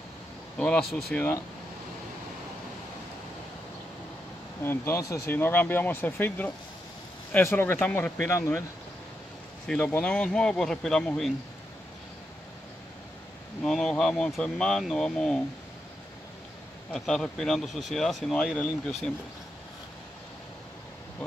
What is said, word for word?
toda la suciedad. Entonces, si no cambiamos ese filtro, eso es lo que estamos respirando, ¿eh? Si lo ponemos nuevo, pues respiramos bien. No nos vamos a enfermar, no vamos a estar respirando suciedad, sino aire limpio siempre.